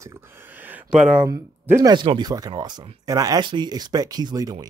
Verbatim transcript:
too. But um, this match is going to be fucking awesome. And I actually expect Keith Lee to win.